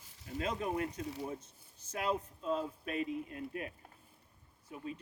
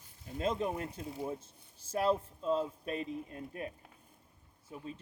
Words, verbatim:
and they'll go into the woods south of Beatty and Dick. So we